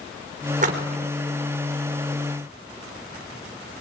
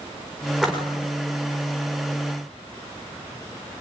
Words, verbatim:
(no speech)